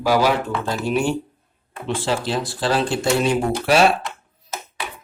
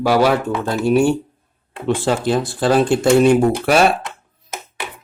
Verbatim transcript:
bawah tuh, dan ini rusak ya. Sekarang kita ini buka,